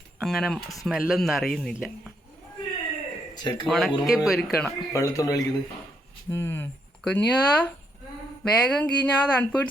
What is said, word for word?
അങ്ങനെ സ്മെല്ലൊന്നും അറിയുന്നില്ല. ഉണക്കി പൊരിക്കണം. കുഞ്ഞോ വേഗം കീഞ്ഞോ തണുപ്പ്